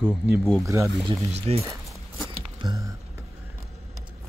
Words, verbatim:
Nie było gradu dziewięć dych.